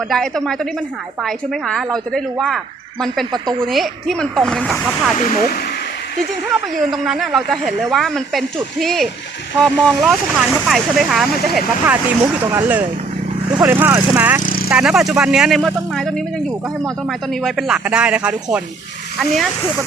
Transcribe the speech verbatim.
ไดอะตอมไม้ตัวนี้มันหายไปใช่ไหมคะเราจะได้รู้ว่ามันเป็นประตูนี้ที่มันตรงกันกับพระพาตีมุขจริงๆถ้าเราไปยืนตรงนั้นน่ะเราจะเห็นเลยว่ามันเป็นจุดที่พอมองลอดสะพานเข้าไปใช่ไหมคะมันจะเห็นพระพาตีมุขอยู่ตรงนั้นเลยทุกคนได้ภาพใช่ไหมแต่ณปัจจุบันนี้ในเมื่อต้นไม้ต้นนี้มันยังอยู่ก็ให้มองต้นไม้ต้นนี้ไว้เป็นหลักก็ได้นะคะทุกคนอันนี้คือ